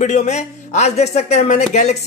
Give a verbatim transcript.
video में आज देख सकते हैं मैंने गैलेक्सी